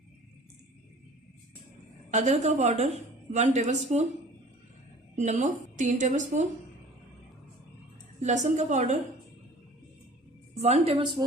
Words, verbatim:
अदरक का powder one tablespoon, नमक तीन टेबलस्पून, लहसुन का पाउडर वन टेबलस्पून,